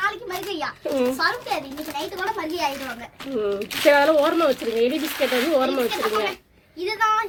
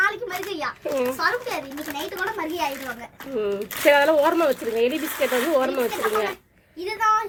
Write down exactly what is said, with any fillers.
நாளைக்கு மறுகையா சொல்ல முடியாது. இன்னைக்கு நைட் கூட மறுகை ஆயிடுவாங்க. சரி அதெல்லாம் ஓரமா வச்சிருங்க. எலி பிஸ்கெட் வந்து ஓரமா வச்சிருங்க. இதுதான்